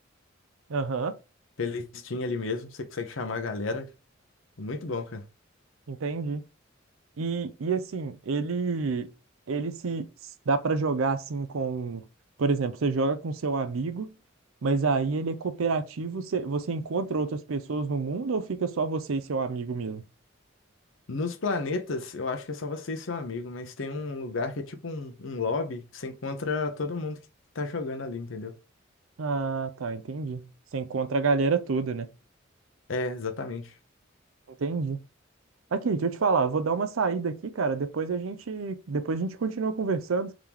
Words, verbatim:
Aham, Pela Steam ali mesmo, você consegue chamar a galera. Muito bom, cara. entendi. E, e assim, ele, ele se se dá para jogar assim com, por exemplo, você joga com seu amigo, mas aí ele é cooperativo, você, você encontra outras pessoas no mundo ou fica só você e seu amigo mesmo? Nos planetas, eu acho que é só você e seu amigo, mas tem um lugar que é tipo um, um lobby, que você encontra todo mundo que tá jogando ali, entendeu? Ah, tá, entendi. Você encontra a galera toda, né? É, exatamente. Entendi. Aqui, deixa eu te falar, eu vou dar uma saída aqui, cara. Depois a gente, depois a gente continua conversando.